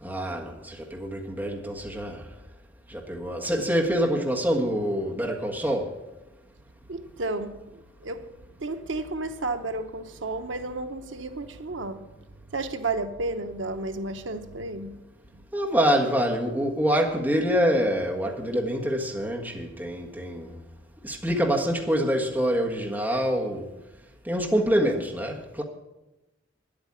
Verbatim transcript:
Ah, não. Você já pegou Breaking Bad, então você já, já pegou... Você, você fez a continuação do Better Call Saul? Então, eu tentei começar a Better Call Saul, mas eu não consegui continuar. Você acha que vale a pena dar mais uma chance pra ele? Ah, vale, vale. O, o, arco dele é, o arco dele é bem interessante, tem, tem, explica bastante coisa da história original, tem uns complementos, né?